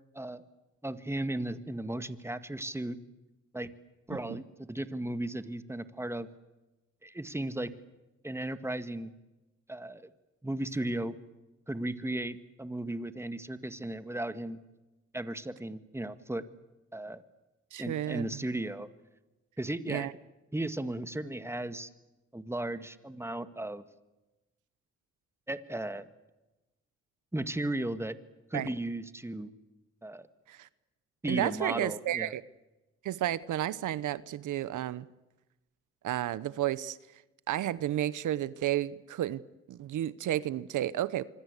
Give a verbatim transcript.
uh, of him in the in the motion capture suit, like for all for the different movies that he's been a part of. It seems like an enterprising uh, movie studio could recreate a movie with Andy Serkis in it without him ever stepping, you know, foot uh, in, in the studio, because he yeah. yeah he is someone who certainly has a large amount of uh, material that could right. be used to uh, be and that's where it gets scary, because yeah. like when I signed up to do um, uh, The Voice, I had to make sure that they couldn't you take and say, okay,